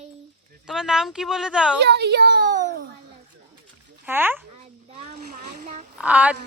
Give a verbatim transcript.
তোমার নাম কি বলে দাও? হ্যাঁ,